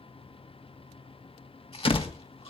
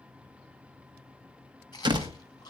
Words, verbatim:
(no speech)